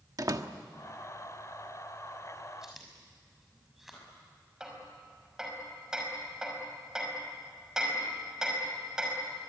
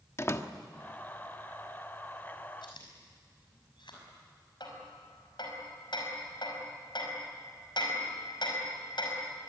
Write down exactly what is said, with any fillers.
(no speech)